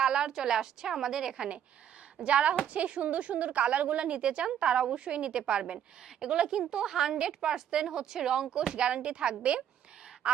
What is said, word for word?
Colour চলে আসছে আমাদের এখানে। যারা হচ্ছে সুন্দর সুন্দর কালারগুলো নিতে চান তারা অবশ্যই নিতে পারবেন। এগুলো কিন্তু হান্ড্রেড পার্সেন্ট হচ্ছে রংকশ গ্যারান্টি থাকবে।